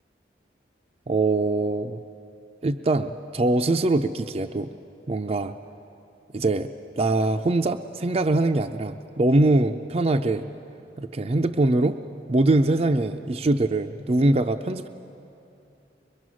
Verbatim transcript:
어, 일단 저 스스로 느끼기에도 뭔가 이제 나 혼자 생각을 하는 게 아니라 너무 편하게 이렇게 핸드폰으로 모든 세상의 이슈들을 누군가가 편집